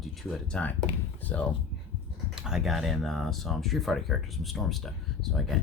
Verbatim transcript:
do two at a time. So I got in uh, some Street Fighter characters from Stormstep. So I got